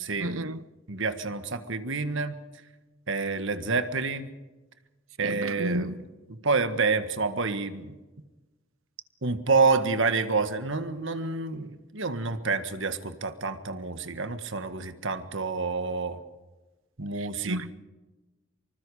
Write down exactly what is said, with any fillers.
Sì, Mm-mm. mi piacciono un sacco i Queen, eh, le Zeppelin, Sì. eh, poi vabbè, insomma, poi un po' di varie cose. Non- non- io non penso di ascoltare tanta musica, non sono così tanto music,